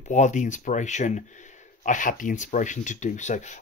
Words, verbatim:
while the inspiration, I had the inspiration to do so.